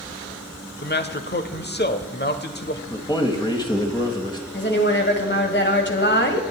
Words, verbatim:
The master cook himself mounted to the... The point is raised from the growth of this. Has anyone ever come out of that arch alive?